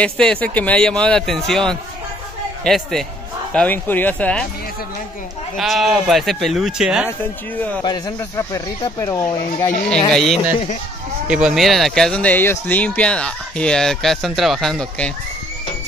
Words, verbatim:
Este es el que me ha llamado la atención. Este. Está bien curiosa, ¿eh? A mí ese blanco. Ah, oh, parece peluche, ¿eh? Ah, están chidos. Parecen nuestra perrita, pero en gallina. En gallina. Y pues miren, acá es donde ellos limpian y acá están trabajando, ¿qué?